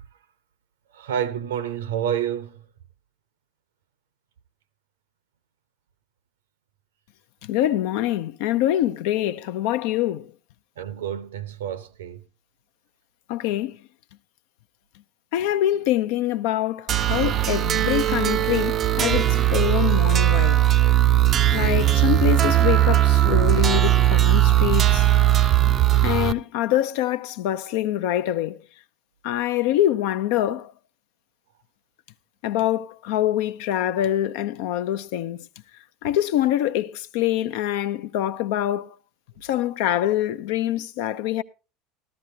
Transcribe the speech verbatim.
Hi, good morning. How are you? Good morning. I'm doing great. How about you? I'm good. Thanks for asking. Okay, I have been thinking about how every country has its own morning vibe. Like some places wake up slowly with calm streets, and others starts bustling right away. I really wonder about how we travel and all those things. I just wanted to explain and talk about some travel dreams that we have.